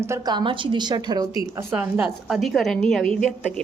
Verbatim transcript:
नंतर कामाची दिशा ठरवतील असा अंदाज अधिकाऱ्यांनी यावेळी व्यक्त केला.